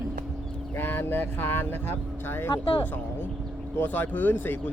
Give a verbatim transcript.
งานอาคารนะครับใช้หกคูณสองตัวซอยพื้นสี่คูณ